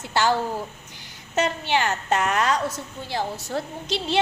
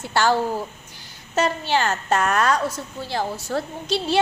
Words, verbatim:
kasih tahu. Ternyata usut punya usut, mungkin dia